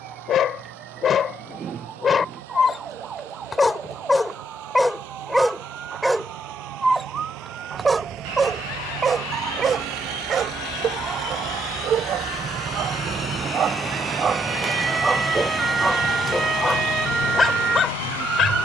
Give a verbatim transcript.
(no speech)